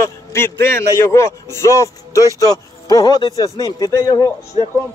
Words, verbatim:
піде на його зов, той, хто погодиться з ним, піде його шляхом